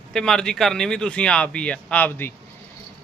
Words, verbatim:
ਤੇ ਮਰਜ਼ੀ ਕਰਨੀ ਵੀ ਤੁਸੀਂ ਆਪ ਹੀ ਆ ਆਪਦੀ।